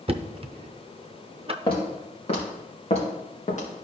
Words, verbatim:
(no speech)